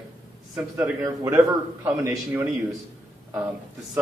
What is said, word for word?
sympathetic nerve, whatever combination you want to use. Um, the